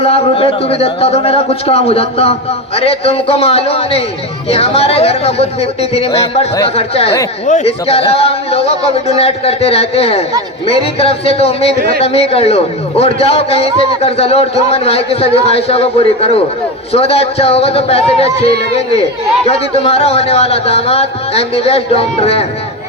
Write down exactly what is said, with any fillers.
लाख रुपए तुम्हें देता तो मेरा कुछ काम हो जाता। अरे तुमको मालूम नहीं कि हमारे घर में कुछ तिरेपन मेंबर्स का खर्चा है, इसके अलावा हम लोगों को भी डोनेट करते रहते हैं। मेरी तरफ से तो उम्मीद खत्म ही कर लो और जाओ कहीं से भी कर्जा लो और जुम्मन भाई की सभी ख्वाहिशों को पूरी करो। सौदा अच्छा होगा तो पैसे भी अच्छे ही लगेंगे, क्योंकि तुम्हारा होने वाला दामाद M B B S doctor है।